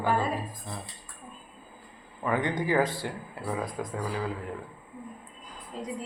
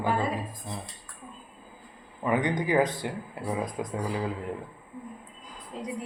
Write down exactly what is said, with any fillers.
হ্যাঁ অনেকদিন থেকে আসছে, এবার আস্তে আস্তে অ্যাভেলেবেল হয়ে যাবে।